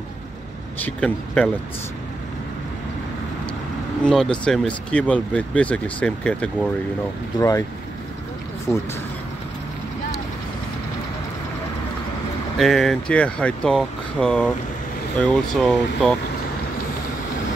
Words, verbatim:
chicken pellets. Not the same as kibble, but basically same category, you know, dry food. And yeah, I talk, uh, I also talked